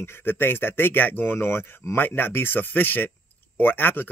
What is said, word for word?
the things that they got going on might not be sufficient or applicable